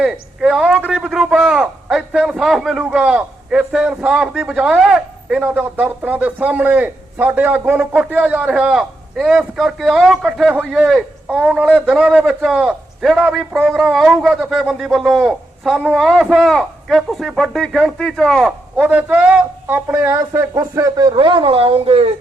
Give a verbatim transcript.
ਕਿ ਆਓ ਗਰੀਬ ਗਰੂਬਾ ਇੱਥੇ ਇਨਸਾਫ ਮਿਲੂਗਾ। ਇੱਥੇ ਇਨਸਾਫ ਦੀ ਬਜਾਏ ਇਹਨਾਂ ਦੇ ਦਫ਼ਤਰਾਂ ਦੇ ਸਾਹਮਣੇ ਸਾਡੇ ਆਗੂਆਂ ਨੂੰ ਕੁੱਟਿਆ ਜਾ ਰਿਹਾ। ਇਸ ਕਰਕੇ ਆਓ ਇਕੱਠੇ ਹੋਈਏ। ਆਉਣ ਵਾਲੇ ਦਿਨਾਂ ਦੇ ਵਿੱਚ ਜਿਹੜਾ ਵੀ ਪ੍ਰੋਗਰਾਮ ਆਊਗਾ ਜਥੇਬੰਦੀ ਵੱਲੋਂ ਸਾਨੂੰ ਆਸ ਆ ਕਿ ਤੁਸੀਂ ਵੱਡੀ ਗਿਣਤੀ 'ਚ ਉਹਦੇ 'ਚ ਆਪਣੇ ਐਸੇ ਗੁੱਸੇ ਤੇ ਰੋਹ ਨਾਲ ਆਓਗੇ।